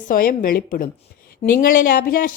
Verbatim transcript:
സ്വയം വെളിപ്പെടും. നിങ്ങളിൽ അഭിലാഷ